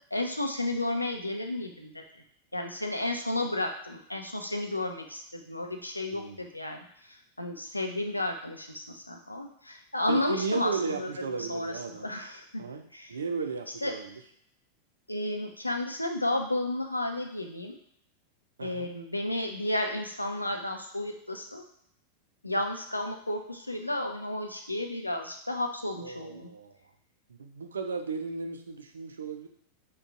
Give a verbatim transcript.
En son seni görmeye gelir miydim dedi. Yani seni en sona bıraktım. En son seni görmek istedim. Öyle bir şey yok dedi yani. Hani sevdiğim bir arkadaşımsın sen falan. Ya anlamıştım aslında sonrasında. Niye böyle yapmış işte, olabilir? E, kendisine daha bağımlı hale geleyim. E, beni diğer insanlardan soyutlasın. Yalnız kalma korkusuyla o ilişkiye birazcık da hapsolmuş oldum. Bu, bu kadar derinlemesine düşünmüş olabilir.